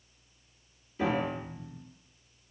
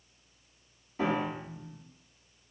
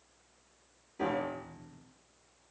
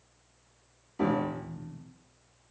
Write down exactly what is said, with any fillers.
(no speech)